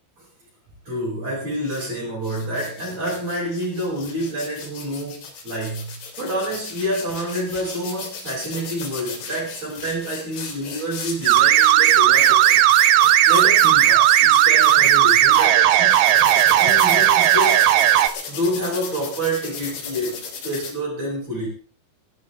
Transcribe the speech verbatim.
True, I feel the same about that. And Earth might be the only planet who know life. But honest, we are surrounded by so much fascinating world that sometimes I think universe is divided into solar system. Like a theme park, each planet has a different attraction. And we just don't have a proper ticket yet to explore them fully.